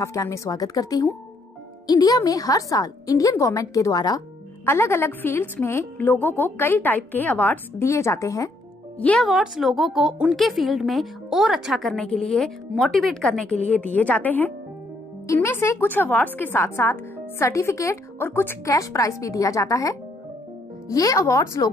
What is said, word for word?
आफ्तान में स्वागत करती हूँ। इंडिया में हर साल इंडियन गवर्नमेंट के द्वारा अलग अलग फील्ड्स में लोगों को कई टाइप के अवार्ड्स दिए जाते हैं। ये अवार्ड्स लोगों को उनके फील्ड में और अच्छा करने के लिए, मोटिवेट करने के लिए दिए जाते हैं। इनमें से कुछ अवार्ड्स के साथ साथ सर्टिफिकेट और कुछ कैश प्राइज भी दिया जाता है। ये अवार्ड्स लोग